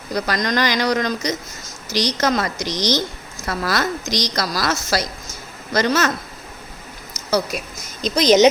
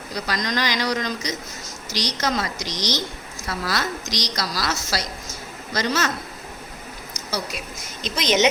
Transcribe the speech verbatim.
இப்போ பண்ணோன்னா என்ன வரும் நமக்கு three comma three comma three comma five வருமா? ஓகே, இப்போ எல்